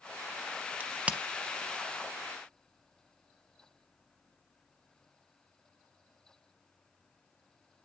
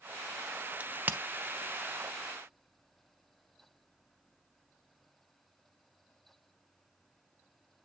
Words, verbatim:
(no speech)